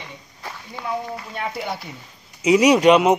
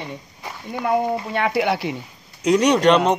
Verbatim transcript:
Ini mau punya adik lagi nih. Ini udah mau